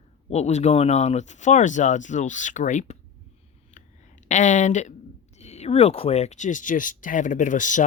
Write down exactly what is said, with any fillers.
what was going on with Farzad's little scrape. And real quick, just, just having a bit of a side